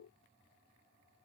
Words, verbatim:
(no speech)